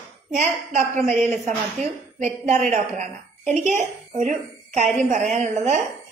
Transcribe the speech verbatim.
ഞാൻ doctor Maria Lisa Mathew, veterinary ഡോക്ടറാണ്. എനിക്ക് ഒരു കാര്യം പറയാനുള്ളത്,